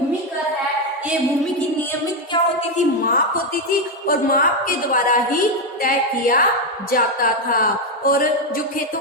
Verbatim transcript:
भूमिकर है, ये भूमि की नियमित क्या होती थी, माप होती थी और माप के द्वारा ही तय किया जाता था। और जो खेतों